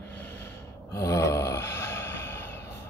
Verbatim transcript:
Uh,